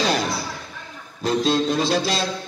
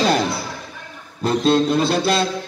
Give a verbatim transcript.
Betul, ini saja.